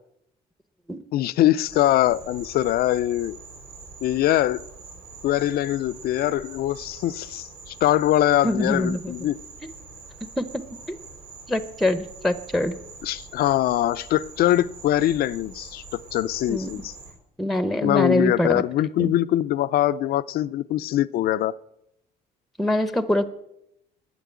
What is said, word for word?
ये इसका आंसर है ये ये है क्वेरी लैंग्वेज होती है यार वो स्टार्ट वाला याद नहीं यार बिल्कुल भी। स्ट्रक्चर्ड स्ट्रक्चर्ड हाँ स्ट्रक्चर्ड क्वेरी लैंग्वेज स्ट्रक्चर्ड सी सी मैंने मैं मैंने भूल भी गया था पढ़ा यार था बिल्कुल ये। बिल्कुल दिमाग हाँ दिमाग से बिल्कुल स्लिप हो गया था। मैंने इसका पूरा